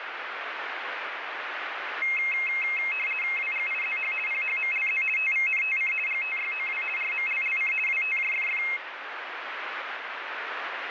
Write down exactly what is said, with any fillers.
(no speech)